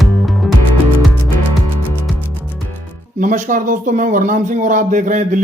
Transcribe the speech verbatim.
नमस्कार दोस्तों, मैं वरनाम सिंह और आप देख रहे हैं दिल्ली